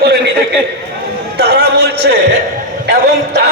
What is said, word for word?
করে নিজেকে। তারা বলছে এবং